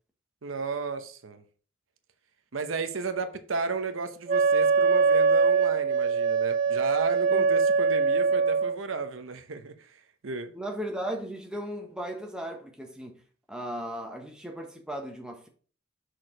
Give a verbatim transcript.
Nossa. Mas aí vocês adaptaram o negócio de vocês para uma venda online, imagino, né? Já no contexto de pandemia foi até favorável, né? É. Na verdade, a gente deu um baita azar, porque assim, a, a gente tinha participado de uma